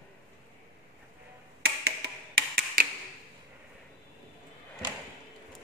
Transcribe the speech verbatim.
(no speech)